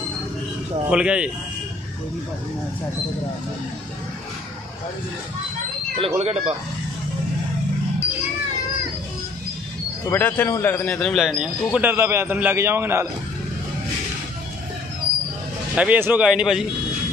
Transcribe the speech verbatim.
खुल गया जी, चलो खुल गया डब्बा। तो बेटा इतने नहीं लगते ने, इतने भी लै जाने तू को डरदा पाया, तेन लैके जावांगे नाल। मैं भी इस रोग आए नहीं भाजी।